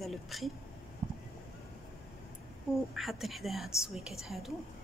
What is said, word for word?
لو بري وحاطين حداها هاد الصويكات هادو